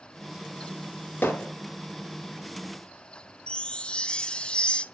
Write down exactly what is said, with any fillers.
(no speech)